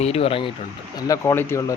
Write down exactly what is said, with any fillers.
നീരും ഇറങ്ങിയിട്ടുണ്ട്. നല്ല ക്വാളിറ്റി ഉള്ള